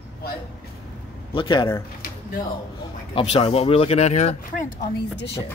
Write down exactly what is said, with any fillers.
What? Look at her. No. Oh my goodness. I'm sorry, what were we looking at here? The print on these dishes.